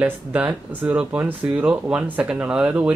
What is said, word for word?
Less than zero point zero one second ആണ്. അതായത് ഒരു